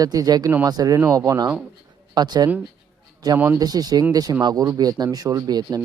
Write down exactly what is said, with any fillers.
জাতীয় যে কোনো মাছের রেনু অপনা পাচ্ছেন, যেমন দেশি শিং, দেশি মাগুর, ভিয়েতনামি শোল, ভিয়েতনামি